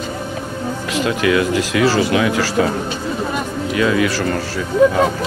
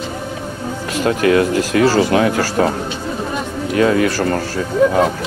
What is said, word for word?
Кстати, я здесь вижу, знаете что? Я вижу, мужик. А.